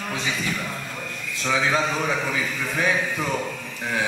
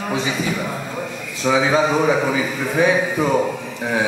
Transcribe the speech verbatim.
Positiva. Sono arrivato ora con il prefetto. Eh,